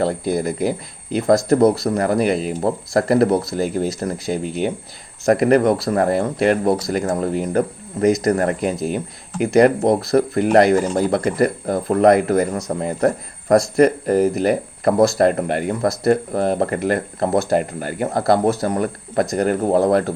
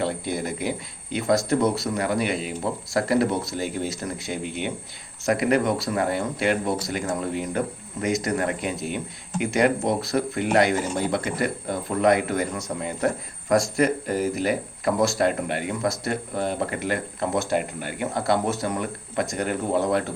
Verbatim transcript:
Collect ചെയ്തെടുക്കുകയും ഈ first box നിറഞ്ഞു കഴിയുമ്പോൾ സെക്കൻഡ് ബോക്സിലേക്ക് വേസ്റ്റ് നിക്ഷേപിക്കുകയും സെക്കൻഡ് ബോക്സ് നിറയുമ്പോൾ തേർഡ് ബോക്സിലേക്ക് നമ്മൾ വീണ്ടും വേസ്റ്റ് നിറയ്ക്കുകയും ചെയ്യും. ഈ തേർഡ് ബോക്സ് ഫില്ലായി വരുമ്പോൾ ഈ ബക്കറ്റ് ഫുള്ളായിട്ട് വരുന്ന സമയത്ത് ഫസ്റ്റ് ഇതിലെ കമ്പോസ്റ്റ് ആയിട്ടുണ്ടായിരിക്കും ഫസ്റ്റ് ബക്കറ്റിൽ കമ്പോസ്റ്റ് ആയിട്ടുണ്ടായിരിക്കും ആ കമ്പോസ്റ്റ് നമ്മൾ പച്ചക്കറികൾക്ക് വളമായിട്ട്